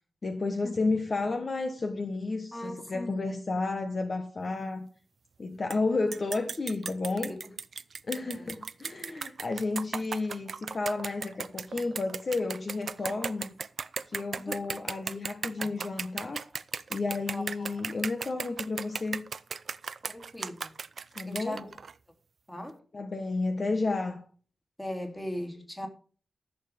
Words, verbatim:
Depois você me fala mais sobre isso, se Ah, você quiser sim, conversar, desabafar e tal, eu tô aqui, tá bom? comigo. É. A gente se fala mais daqui a pouquinho, pode ser? Eu te retorno, que eu vou ali rapidinho jantar, e aí Tá bom, eu retorno aqui pra você, tranquilo. tá Eu te bom? aviso, tá? Tá bem, até já. É, beijo, tchau.